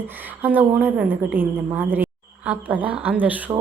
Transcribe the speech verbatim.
அந்த ஓனர் இருந்துக்கிட்டு இந்த மாதிரி அப்போ தான் அந்த ஷோ